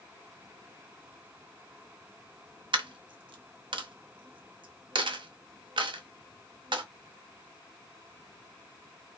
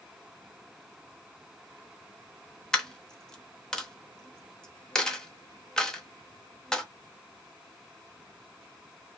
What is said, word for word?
(no speech)